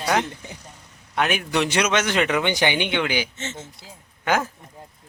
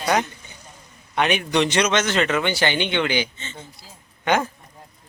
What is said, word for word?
हा आणि दोनशे रुपयाचं स्वेटर पण शायनिंग केवढी आहे हा